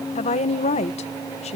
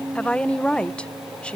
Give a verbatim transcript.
Have I any right?